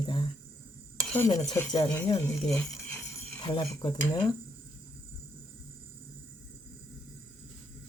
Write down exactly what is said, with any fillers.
처음에는 젖지 않으면 이게 달라붙거든요.